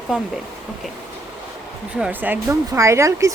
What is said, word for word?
কমবে। Okay viewers, একদম viral কিছু